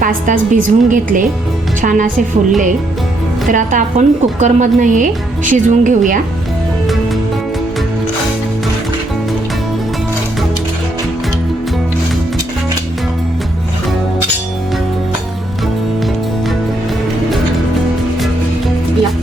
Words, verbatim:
पाच तास भिजवून घेतले, छान असे फुलले. तर आता आपण कुकरमधनं हे शिजवून घेऊया.